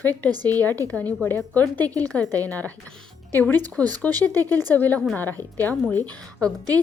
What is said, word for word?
Perfect असे या ठिकाणी वड्या कट देखील करता येणार आहे, तेवढीच खुसखुशीत देखील चवीला होणार आहे. त्यामुळे अगदी